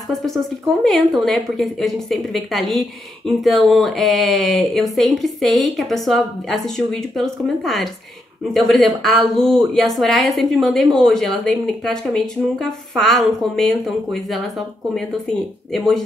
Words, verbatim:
com as pessoas que comentam, né? Porque a gente sempre vê que tá ali. Então, é, eu sempre sei que a pessoa assistiu o vídeo pelos comentários. Então, por exemplo, a Lu e a Soraya sempre mandam emoji. Elas nem, praticamente nunca falam, comentam coisas. Elas só comentam, assim, emojis